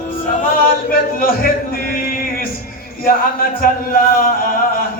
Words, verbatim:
سمال مثل هنديس يا أمة الله